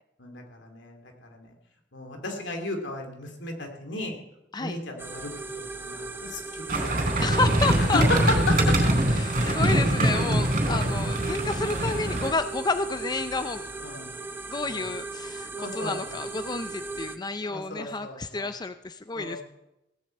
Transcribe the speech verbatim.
うん、だからねだからね、もう私が言う代わりに娘たちに、おはい。兄ちゃんの悪口を言うの好き。すごいですね。もう、あの、喧嘩するたびにごがご家族全員がもう、うん。どういうそうことなのそう。かご存知っていう内容をね、そうそう把握してそう。らっしゃるってすごいです。そう。